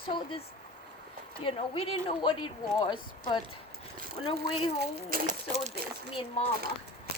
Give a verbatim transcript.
So this, you know, we didn't know what it was, but on our way home we saw this, me and Mama.